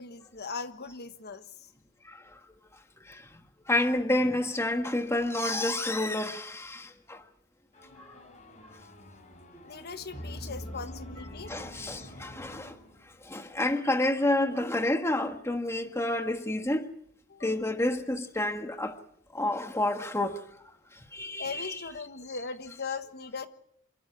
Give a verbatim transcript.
Listen, are good listeners. And they understand people, not just ruler. Leadership teach responsibility. And courage, uh, the courage uh, to make a decision, take a risk, stand up uh, for truth. Every student uh, deserves leadership.